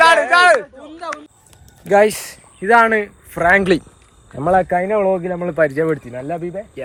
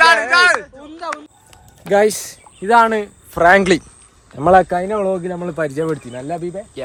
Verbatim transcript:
Guys ഇതാണ് Franklin. നമ്മളെ കഴിഞ്ഞ വ്ളോഗിൽ നമ്മൾ പരിചയപ്പെടുത്തി. നല്ല അബീബേ